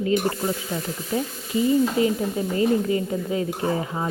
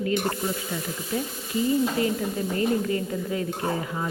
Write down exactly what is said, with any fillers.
ನೀರು ಬಿಟ್ಕೊಳ್ಳೋಕೆ ಸ್ಟಾರ್ಟ್ ಆಗುತ್ತೆ. Key ingredient ಅಂದರೆ ಮೇನ್ ಇಂಗ್ರೀಡಿಯೆಂಟ್ ಅಂದರೆ ಇದಕ್ಕೆ ಹಾಲು